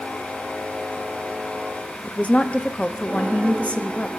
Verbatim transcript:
It was not difficult for one who knew the city well.